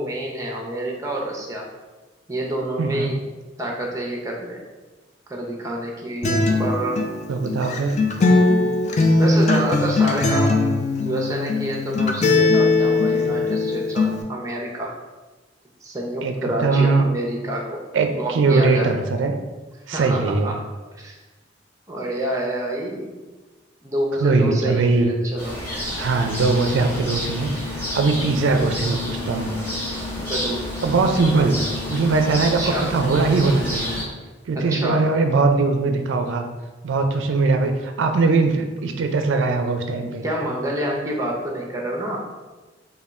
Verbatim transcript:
Main है America और रसिया, ये दोनों भी ताकत है ये कर रहे कर दिखाने की। पर वैसे ज़्यादातर सारे काम यूएसए ने किए, तो मैं उसी के साथ जाऊँगा, यूनाइटेड स्टेट्स ऑफ अमेरिका, संयुक्त राज्य अमेरिका को एक्यूरेट आंसर है, सही है, बढ़िया है भाई, दो में से दो सही है। चलो हाँ, दो में से आपके दो सही हैं। अभी तीसरा क्वेश्चन पूछता हूँ, तो बहुत सिंपल है, क्योंकि वैसा है ना कि आपको पता होना ही होना चाहिए, क्योंकि इसके बारे में बहुत न्यूज़ में दिखा होगा, बहुत सोशल मीडिया पे आपने भी स्टेटस लगाया होगा उस टाइम पे। क्या मंगलयान की बात तो नहीं कर रहे हो ना?